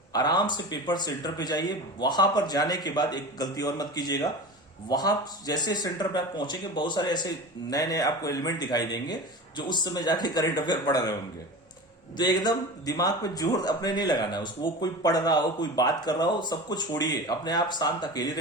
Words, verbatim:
आराम से paper centre पे जाइए। वहां पर जाने के बाद एक गलती और मत कीजिएगा, वहां जैसे सेंटर पे आप पहुंचेंगे बहुत सारे ऐसे नए नए आपको एलिमेंट दिखाई देंगे जो उस समय जाके करंट अफेयर पढ़ रहे होंगे। तो एकदम दिमाग पे जोर अपने नहीं लगाना है उसको, वो कोई पढ़ रहा हो कोई बात कर रहा हो सबको छोड़िए, अपने आप शांत अकेले